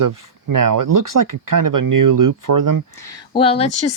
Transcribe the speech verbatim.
of now? It looks like a kind of a new loop for them. Well, let's just